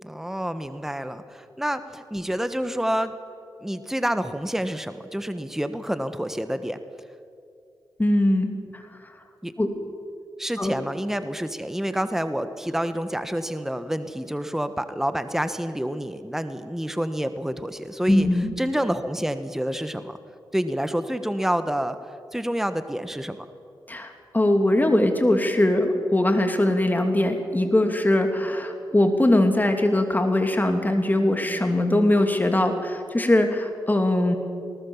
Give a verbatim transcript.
哦，明白了。那你觉得就是说，你最大的红线是什么？就是你绝不可能妥协的点。嗯，也我是钱吗？应该不是钱，因为刚才我提到一种假设性的问题，就是说把老板加薪留你，那你你说你也不会妥协，所以真正的红线你觉得是什么？对你来说最重要的最重要的点是什么？呃，我认为就是我刚才说的那两点，一个是我不能在这个岗位上感觉我什么都没有学到，就是嗯。